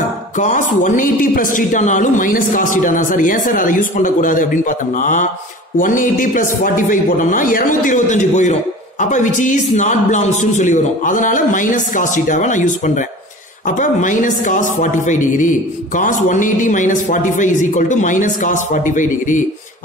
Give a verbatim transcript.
cos one eighty plus theta நாலும் minus cos theta தான் sir. ஏன் சார் அதை யூஸ் பண்ணக்கூடாது அப்படின்னு பார்த்தோம்னா one eighty plus forty-five போட்டோம்னா இருநூத்தி இருபத்தஞ்சு போயிடும். அப்ப which is not belongs to சொல்லி வரும். அதனால minus cos theta வை நான் யூஸ் பண்றேன். அப்ப minus cos forty-five degree. Cos one eighty minus forty-five is equal to minus cos forty-five degree.